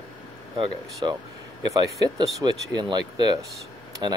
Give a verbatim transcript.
Okay, so if I fit the switch in like this,